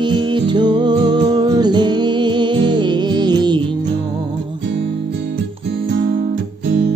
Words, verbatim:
Torleno